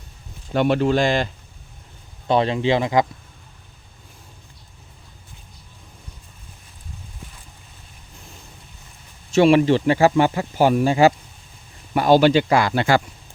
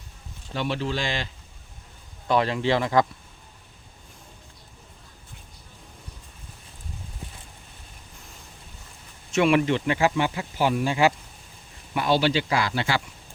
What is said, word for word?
เรามาดูแลต่ออย่างเดียวนะครับช่วงวันหยุดนะครับมาพักผ่อนนะครับมาเอาบรรยากาศนะครับ